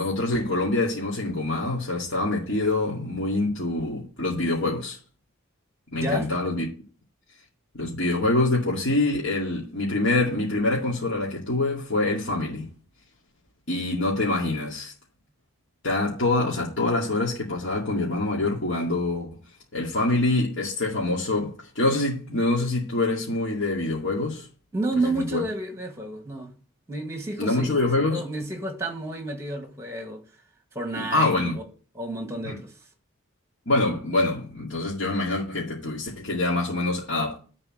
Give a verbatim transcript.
Nosotros en Colombia decimos engomado, o sea, estaba metido muy into los videojuegos. Me ¿Ya? encantaban los, vi- los videojuegos de por sí. El, mi primer, mi primera consola, la que tuve, fue el Family. Y no te imaginas, ta- toda- o sea, todas las horas que pasaba con mi hermano mayor jugando el Family, este famoso. Yo no sé si, no sé si tú eres muy de videojuegos, No, pues no en el mucho de, juego. vi- de juegos, no. Mi- mis hijos No muchos sí. No, videojuegos. mis hijos están muy metidos en los juegos. Ah, Fortnite bueno. o, o un montón de otros. Bueno, bueno, entonces yo me imagino que te tuviste que ya más o menos adaptar